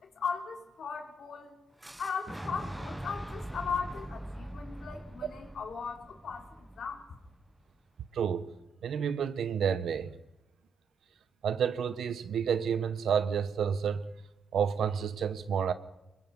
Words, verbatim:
It's always thought goal. I always thought goals are just about the achievement like winning awards or passing exams. True, many people think that way. But the truth is, big achievements are just the result of consistent small acts.